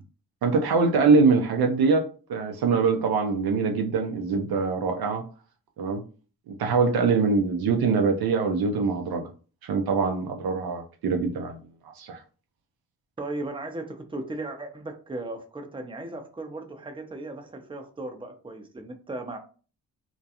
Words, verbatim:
فانت تحاول تقلل من الحاجات ديت. آه، السمنه البلدي طبعا جميله جدا، الزبده رائعه. تمام. انت حاول تقلل من الزيوت النباتيه او الزيوت المهدرجه، عشان طبعا اضرارها كتيره جدا على على الصحه. طيب انا عايزك، انت كنت قلت لي عندك افكار تانية، عايز افكار برضو حاجات ايه ادخل فيها خضار بقى كويس، لان انت مع